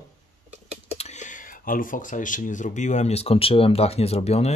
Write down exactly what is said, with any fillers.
Alufoxa jeszcze nie zrobiłem, nie skończyłem, dach nie zrobiony.